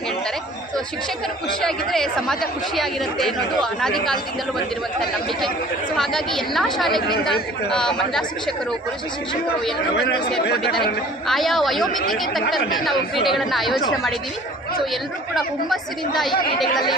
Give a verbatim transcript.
ಹೇಳ್ತಾರೆ. ಸೊ ಶಿಕ್ಷಕರು ಖುಷಿಯಾಗಿದ್ದರೆ ಸಮಾಜ ಖುಷಿಯಾಗಿರುತ್ತೆ ಅನ್ನೋದು ಅನಾದಿ ಕಾಲದಿಂದಲೂ ಬಂದಿರುವಂಥ ನಂಬಿಕೆ. ಸೊ ಹಾಗಾಗಿ ಎಲ್ಲ ಶಾಲೆಗಳಿಂದ ಮಹಿಳಾ ಶಿಕ್ಷಕರು, ಪುರುಷ ಶಿಕ್ಷಕರು ಎಲ್ಲರೂ ಬಂದು ಸೇರಿಕೊಂಡಿದ್ದಾರೆ. ಆಯಾ ವಯೋಮಿತಿಗೆ ತಕ್ಕಂತೆ ನಾವು ಕ್ರೀಡೆಗಳನ್ನು ಆಯೋಜನೆ ಮಾಡಿದ್ದೀವಿ. ಸೊ ಎಲ್ಲರೂ ಕೂಡ ಹುಮ್ಮಸ್ಸಿನಿಂದ ಈ ಕ್ರೀಡೆಗಳಲ್ಲಿ